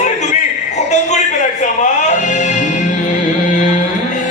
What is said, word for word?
তুমি খতম কৰি পেলাইছা আমাৰ